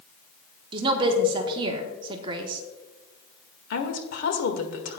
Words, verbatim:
She's no business up here, said Grace. I was puzzled at the